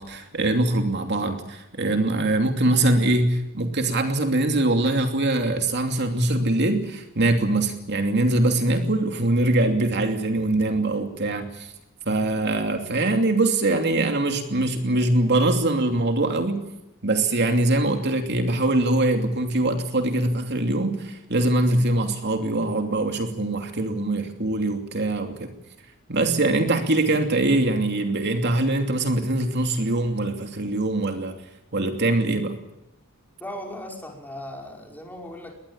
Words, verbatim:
آه، نخرج مع بعض. آه، ن- آه، ممكن مثلا ايه، ممكن ساعات مثلا بننزل والله يا اخويا الساعة مثلا اتناشر بالليل ناكل مثلا، يعني ننزل بس ناكل ونرجع البيت عادي تاني وننام بقى وبتاع. ف... فيعني بص، يعني انا مش مش مش بنظم الموضوع قوي، بس يعني زي ما قلت لك ايه، بحاول اللي هو إيه، بيكون في وقت فاضي كده في اخر اليوم لازم انزل فيه مع اصحابي واقعد بقى واشوفهم واحكي لهم ويحكوا لي وبتاع وكده. بس يعني انت احكي لي كده، انت ايه يعني، ب- انت هل انت مثلا بتنزل في نص اليوم ولا في اخر اليوم ولا ولا بتعمل ايه بقى؟ لا والله يا اسطى، احنا زي ما بقول لك